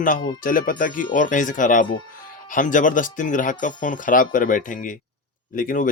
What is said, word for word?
ना हो, चले पता कि और कहीं से ख़राब हो, हम ज़बरदस्ती ग्राहक का फ़ोन ख़राब कर बैठेंगे, लेकिन वो